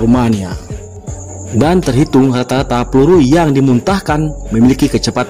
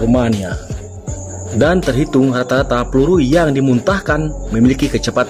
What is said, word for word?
Romania. Dan terhitung rata-rata peluru yang dimuntahkan memiliki kecepatan